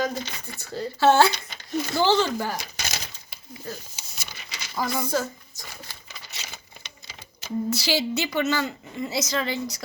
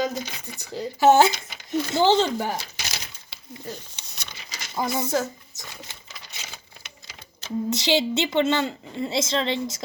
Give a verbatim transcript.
Ben de tütü çıxır. Hə. Ne olur be? Anam. Şey Dipper'dan esrarengiz